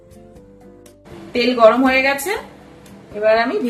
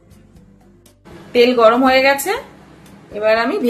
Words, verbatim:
তেল গরম হয়ে গেছে, এবার আমি